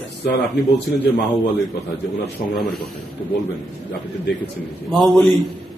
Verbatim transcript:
Sir, আপনি বলছিলেন যে মাহবুব আলীর কথা, যে ওনার সংগ্রামের কথা একটু বলবেন, যে আপনি দেখেছেন। মাহবুব আলী